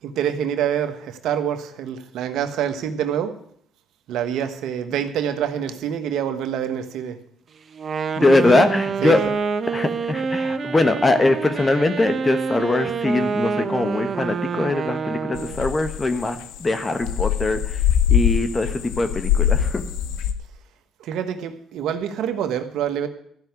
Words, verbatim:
interés en ir a ver Star Wars, el, La venganza del Sith de nuevo. La vi hace veinte años atrás en el cine y quería volverla a ver en el cine. ¿De verdad? Sí. Yo... Bueno, eh, personalmente yo Star Wars sí no soy como muy fanático de las películas de Star Wars, soy más de Harry Potter y todo ese tipo de películas. Fíjate que igual vi Harry Potter, probablemente